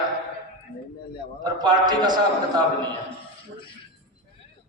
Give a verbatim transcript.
और पार्टी का हिसाब किताब नहीं है।